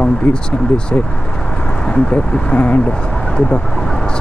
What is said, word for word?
counties in this say and and put a